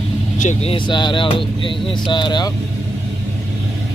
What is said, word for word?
Check the inside out, inside out.